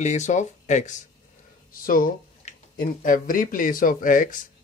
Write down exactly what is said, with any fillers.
place of x. So in every place of x